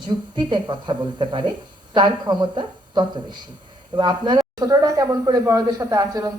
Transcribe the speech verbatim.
যুক্তিতে কথা বলতে পারে তার ক্ষমতা তত বেশি। এবং আপনারা ছোটরা কেমন করে বড়দের সাথে আচরণ